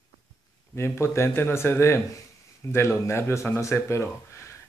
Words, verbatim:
bien potente, no sé de, de los nervios o no sé, pero